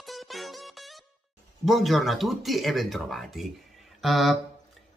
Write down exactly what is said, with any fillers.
Buongiorno a tutti e bentrovati. Uh,